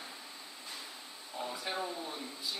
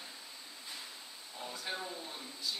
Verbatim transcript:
어, 새로운